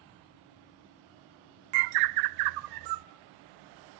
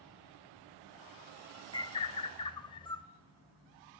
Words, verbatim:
(no speech)